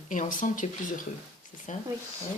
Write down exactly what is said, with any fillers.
Et ensemble, tu es plus heureux, c'est ça? Oui. Ouais.